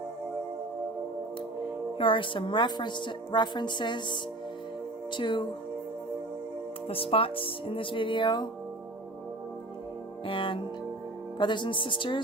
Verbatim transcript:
Here are some reference, references to the spots in this video. And brothers and sisters,